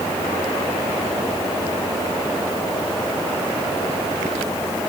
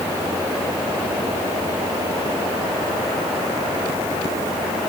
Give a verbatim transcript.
(no speech)